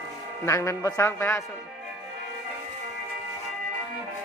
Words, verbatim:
นางนั้นบ่ซ่องไปฮะสุด